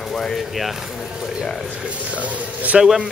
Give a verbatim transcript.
away. Yeah. But yeah, it's good stuff. So um,